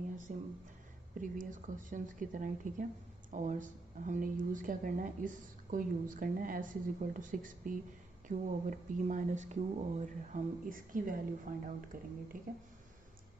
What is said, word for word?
Same previous questions की तरह ही, ठीक है। और हमने यूज़ क्या करना है, इसको यूज़ करना है S is equal to six P Q over P minus Q, और हम इसकी वैल्यू फाइंड आउट करेंगे, ठीक है।